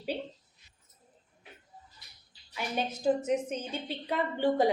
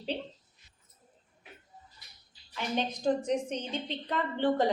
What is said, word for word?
and next వచ్చేసి ఇది peacock blue colour